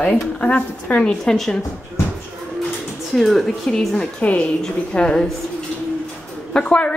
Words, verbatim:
I have to turn the attention to the kitties in the cage because they're quite